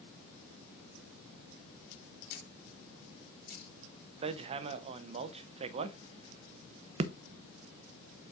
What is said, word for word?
Sledgehammer on mulch, take one.